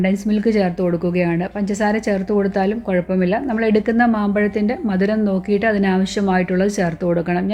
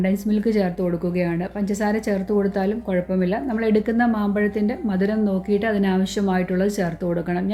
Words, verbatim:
Contents milk ചേർത്ത് കൊടുക്കുകയാണ്. പഞ്ചസാര ചേർത്ത് കൊടുത്താലും കുഴപ്പമില്ല. നമ്മൾ എടുക്കുന്ന മാമ്പഴത്തിൻ്റെ മധുരം നോക്കിയിട്ട് അതിനാവശ്യമായിട്ടുള്ളത് ചേർത്ത് കൊടുക്കണം.